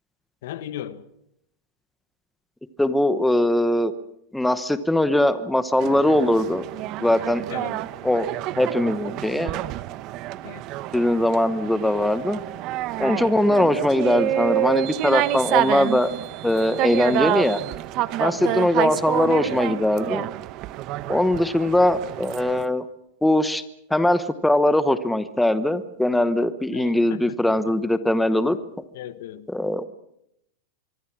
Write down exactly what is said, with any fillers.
Ben dinliyorum. İşte bu e, Nasrettin Hoca masalları olurdu. Zaten o hepimizin şeyi. Sizin zamanınızda da vardı. En çok onlar hoşuma giderdi sanırım. Hani bir taraftan onlar da e, eğlenceli ya. Nasrettin Hoca masalları hoşuma giderdi. Onun dışında e, bu ş- temel fıkraları hoşuma giderdi. Genelde bir İngiliz, bir Fransız, bir de temel olur. Evet, evet.